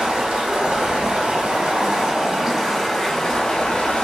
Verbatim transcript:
(no speech)